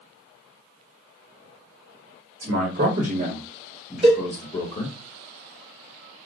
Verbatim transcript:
It's my property now, interposed the broker.